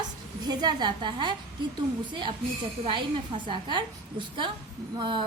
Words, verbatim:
भेजा जाता है कि तुम उसे अपनी चतुराई में फंसाकर उसका